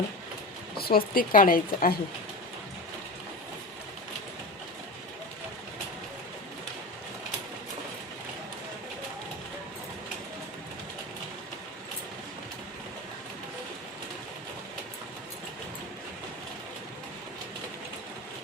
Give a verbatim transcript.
स्वस्तिक काढायचं आहे.